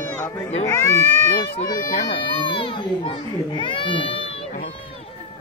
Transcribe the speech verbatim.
Lewis, Lewis, look at the camera.